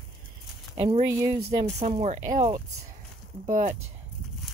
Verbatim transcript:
and reuse them somewhere else, but